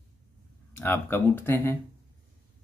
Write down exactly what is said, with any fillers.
आप कब उठते हैं?